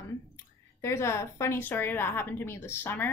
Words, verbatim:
There's a funny story that happened to me this summer.